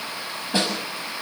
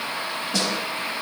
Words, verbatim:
(no speech)